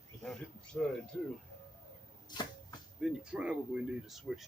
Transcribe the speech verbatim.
without hitting the side too. Then you probably need to switch